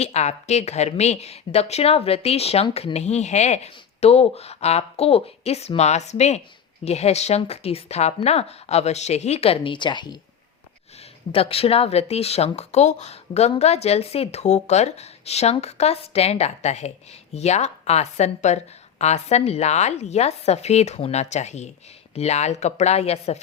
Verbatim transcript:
आपके घर में दक्षिणावर्ती शंख नहीं है तो आपको इस मास में यह शंख की स्थापना अवश्य ही करनी चाहिए। दक्षिणावर्ती शंख को गंगा जल से धोकर शंख का स्टैंड आता है या आसन पर, आसन लाल या सफ़ेद होना चाहिए। लाल कपड़ा या सफ़ेद